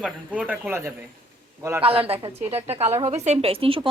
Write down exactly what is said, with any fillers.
Button পুরোটা খোলা যাবে। গলার কালার দেখাচ্ছি, এটা একটা কালার হবে, সেম প্রাইস তিনশো